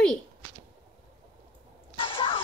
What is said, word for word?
Hurry!